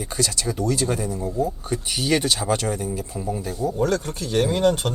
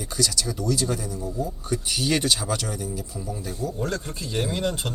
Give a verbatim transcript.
그 자체가 노이즈가 되는 거고 그 뒤에도 잡아줘야 되는 게 벙벙대고 원래 그렇게 예민한 전